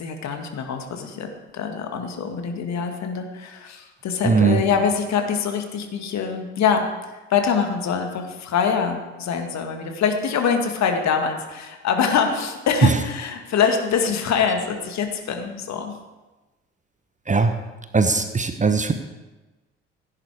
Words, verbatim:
halt gar nicht mehr raus, was ich, äh, da da auch nicht so unbedingt ideal finde. Deshalb, äh, Mhm. ja, weiß ich grad nicht so richtig, wie ich, äh, ja, weitermachen soll, einfach freier sein soll mal wieder. Vielleicht nicht unbedingt so frei wie damals, aber vielleicht 'n bisschen freier, als als ich jetzt bin, so. Ja, also ich also ich finde